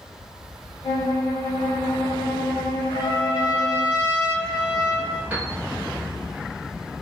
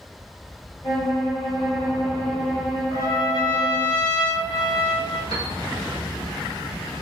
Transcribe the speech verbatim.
(no speech)